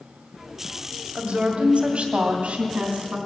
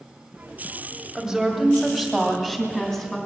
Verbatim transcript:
Absorbed in such thought, she passed by.